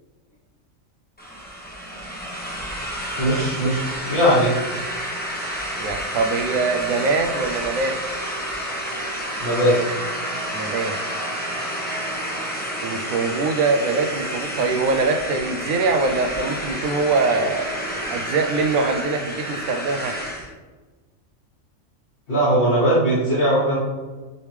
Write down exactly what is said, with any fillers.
Iya nih. Ya, tapi jane bener-bener bener. Bener. مش موجودة نبات مش موجود. طيب هو نبات يتزرع ولا ممكن يكون هو أجزاء منه عندنا في البيت نستخدمها؟ لا هو نبات بيتزرع وكده.